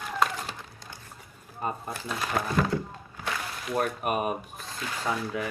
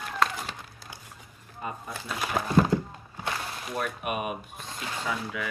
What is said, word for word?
Apat na siya. Worth of six hundred